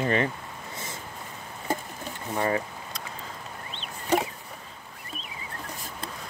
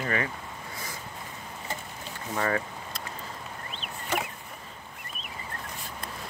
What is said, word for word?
Alright. Alright.